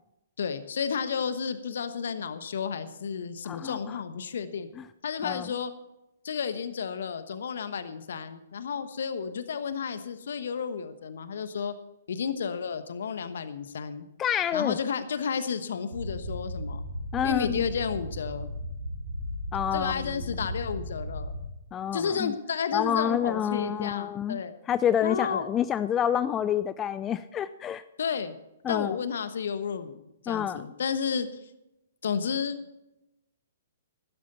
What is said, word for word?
对，所以他就是不知道是在恼羞还是什么状况，我不确定。他就开始说、嗯、这个已经折了，总共两百零三。然后所以我就再问他一次，所以优酪乳有折吗？他就说已经折了，总共两百零三。然后就开就开始重复的说什么、嗯、玉米第二件五折、嗯，这个爱真实打六五折了。哦、就是这种，大概就是这种口气这样、哦，对。他觉得你想你想知道浪吼力的概念，对。但我问他的是优酪乳这样子、嗯，但是总之